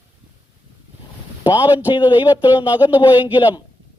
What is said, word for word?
പാപം ചെയ്ത ദൈവത്തിൽ നിന്ന് അകന്നുപോയെങ്കിലും